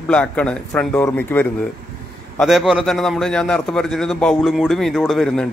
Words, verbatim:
ബ്ലാക്കാണ് front ഓർമ്മയ്ക്ക് വരുന്നത്. അതേപോലെ തന്നെ നമ്മൾ ഞാൻ നേരത്തെ പറഞ്ഞിരുന്നത് ബൗളും കൂടി ഇതിൻ്റെ കൂടെ വരുന്നുണ്ട്.